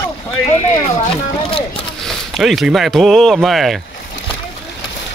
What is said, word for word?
ấy, lính này thua mày.